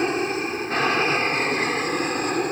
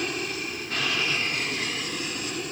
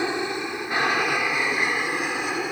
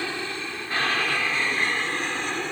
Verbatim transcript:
(no speech)